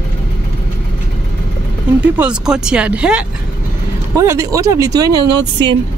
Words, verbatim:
In people's courtyard. Hey, what are the what have Lithuanians not seen?